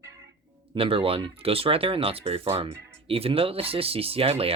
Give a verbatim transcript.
Number one. Ghost Rider on Knott's Berry Farm. Even though this is C C I layout,